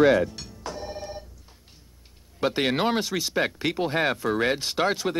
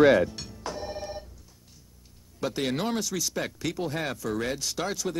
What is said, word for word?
Red. But the enormous respect people have for Red starts with